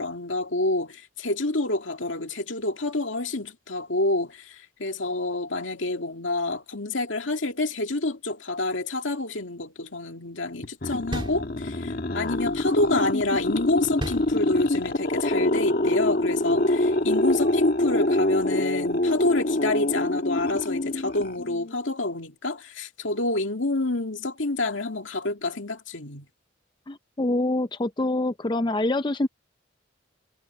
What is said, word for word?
안 가고 제주도로 가더라고요. 제주도 파도가 훨씬 좋다고. 그래서 만약에 뭔가 검색을 하실 때 제주도 쪽 바다를 찾아보시는 것도 저는 굉장히 추천하고, 아니면 파도가 아니라 인공 서핑풀도 요즘에 되게 잘 돼 있대요. 그래서 인공 서핑풀을 가면은 파도를 기다리지 않아도 알아서 이제 자동으로 파도가 오니까 저도 인공 서핑장을 한번 가볼까 생각 중이에요. 오, 저도 그러면 알려주신